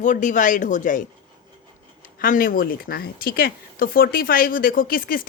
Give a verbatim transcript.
वो डिवाइड हो जाए, हमने वो लिखना है। ठीक है, तो फोर्टी फाइव देखो किस किस